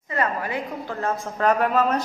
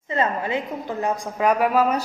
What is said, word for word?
السلام عليكم طلاب صف رابع ماما